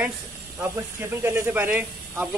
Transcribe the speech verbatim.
friends, आपको shipping करने से पहले आपको